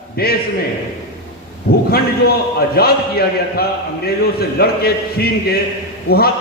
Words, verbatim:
देश में भूखंड जो आजाद किया गया था अंग्रेजों से लड़के छीन के, वहां